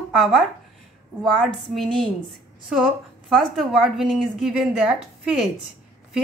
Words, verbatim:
our words meanings. So first the word meaning is given that fetch.